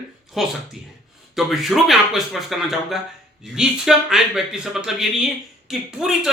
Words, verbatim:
हो सकती है। तो मैं शुरू में आपको स्पष्ट करना चाहूंगा, लिथियम आयन बैटरी से मतलब ये नहीं है कि पूरी तरह